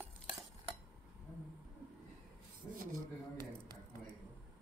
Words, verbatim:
ไม่รู้มันเป็นอะไร